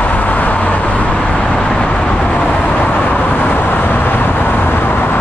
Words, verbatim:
(no speech)